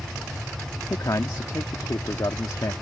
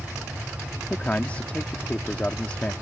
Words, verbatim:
So kind as to take the papers out of Miss Fanny's